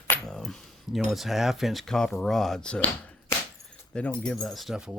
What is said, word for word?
Um, you know, it's a half inch copper rod, so they don't give that stuff away.